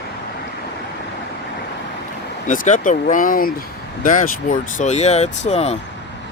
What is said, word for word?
And it's got the round dashboard, so yeah, it's uh